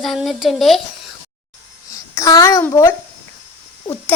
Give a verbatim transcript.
തന്നിട്ടുണ്ട്. കാണുമ്പോൾ ഉത്തരം